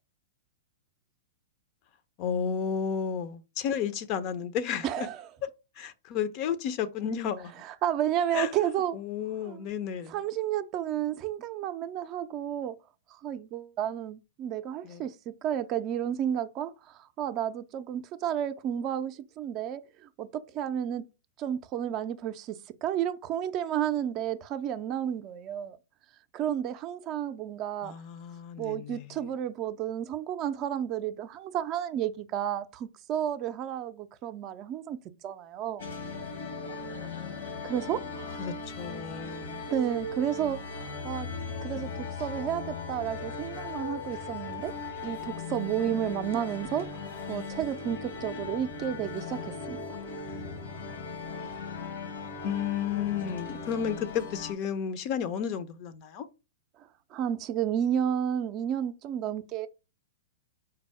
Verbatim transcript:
어. 책을 읽지도 않았는데 그걸 깨우치셨군요. 아 왜냐면 계속 오 네네. 삼십 년 동안 생각만 맨날 하고 '아 이거 나는 내가 할 수 네. 있을까?' 약간 이런 생각과 '아 나도 쪼금 투자를 공부하고 싶은데 어떻게 하면은 좀 돈을 많이 벌 수 있을까?' 이런 고민들만 하는데 답이 안 나오는 거예요. 그런데 항상 뭔가 아 뭐 네네. 유튜브를 보든 성공한 사람들이든 항상 하는 얘기가 독서를 하라고 그런 말을 항상 듣잖아요. 그래서 그렇죠. 네 그래서 '아 그래서 독서를 해야겠다.'라고 생각만 하고 있었는데 이 독서 모임을 만나면서 어 책을 본격적으로 읽게 되기 시작했습니다. 음. 그러면 그때부터 지금 시간이 어느 정도 흘렀나요? 한 지금 이 년 이 년 좀 넘게